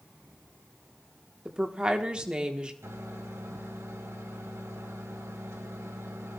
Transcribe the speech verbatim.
The proprietor's name is